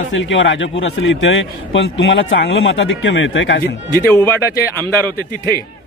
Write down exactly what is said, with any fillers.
असेल किंवा राजापूर असेल इथे पण तुम्हाला चांगलं मताधिक्य मिळतंय काय? जिथे उबाटाचे आमदार होते तिथे